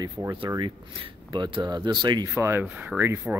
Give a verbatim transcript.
eighty-four thirty, but uh, this eighty-five or eighty-four